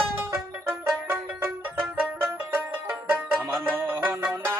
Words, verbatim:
আমার মোহন না